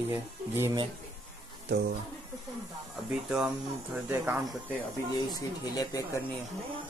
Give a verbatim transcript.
है घी में। तो अभी तो हम थोड़ी देर काम करते हैं, अभी ये इसकी ठेले पैक करनी है।